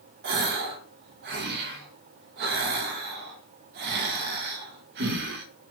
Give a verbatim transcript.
(no speech)